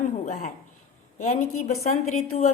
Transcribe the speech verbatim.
हुआ है, यानी कि बसंत ऋतु